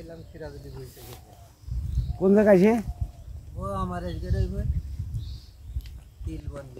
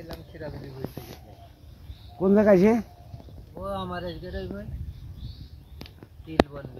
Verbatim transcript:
কোন জায়গায় সে ও আমার তিল বন্ধ